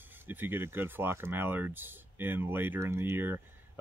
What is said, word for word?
if you get a good flock of mallards in later in the year.